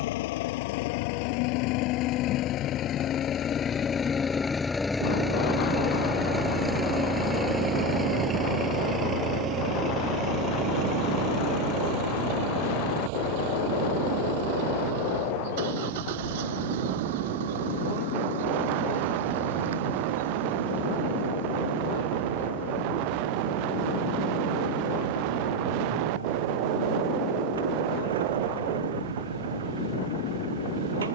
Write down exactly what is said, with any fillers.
(no speech)